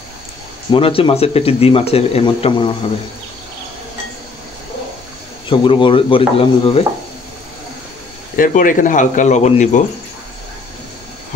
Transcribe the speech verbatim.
মনে হচ্ছে মাছের পেটে ডিম আছে, এমনটা মনে হবে। সবগুলো ভরে দিলাম এভাবে। এরপর এখানে হালকা লবণ নিব।